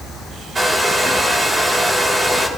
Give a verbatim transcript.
(no speech)